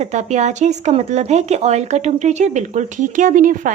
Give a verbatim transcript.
सतह पे आ जाए, इसका मतलब है कि ऑयल का टेम्परेचर बिल्कुल ठीक है। अब इन्हें फ्राई